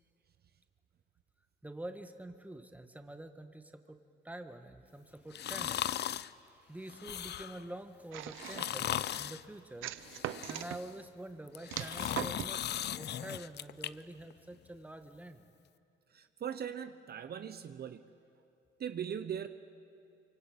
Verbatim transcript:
The world is confused, and some other countries support Taiwan and some support China. The issue became a long cause of tension in the future, and I always wonder why China cares much about Taiwan when they already have such a large land. For China, Taiwan is symbolic. They believe their